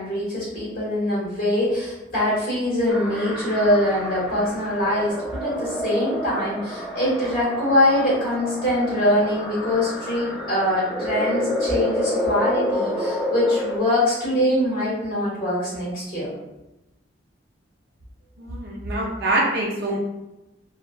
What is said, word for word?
reaches people in a way that feels uh, natural and uh, personalized, but at the same time it required constant learning because street uh, trends changes quality, which works today might not works next year. Hmm, now that makes so